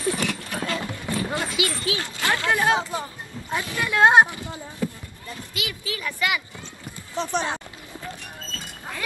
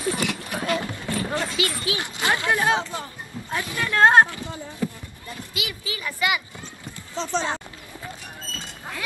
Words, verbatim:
والله كثير كثير. قتلها قتلها. لا كثير كثير أسد.